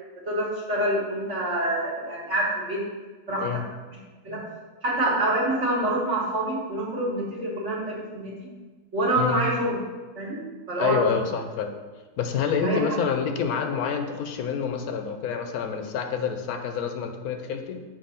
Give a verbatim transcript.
بتقدر تشتغل وأنت يعني قاعد في البيت براحتك، إمم. ما فيش مشكلة. حتى أوقات مثلًا باروح مع أصحابي بنخرج نتفق كلنا نتقابل في النادي، وأنا أفضل إمم. معايا شغل فاهم؟ فاللي هو أيوه، أيوه صح فعلًا. بس هل أنتِ فهي مثلًا ليكِ ميعاد معين تخشي منه مثلًا أو كده، يعني مثلًا من الساعة كذا للساعة كذا لازمًا تكوني دخلتِ؟